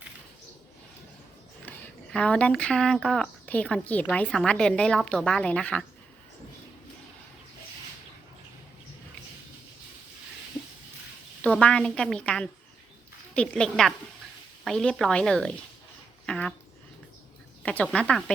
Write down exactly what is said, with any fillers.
แล้วด้านข้างก็เทคอนกรีตไว้สามารถเดินได้รอบตัวบ้านเลยนะคะตัวบ้านนี่ก็มีการติดเหล็กดัดไว้เรียบร้อยเลยนะครับกระจกหน้าต่างเป็น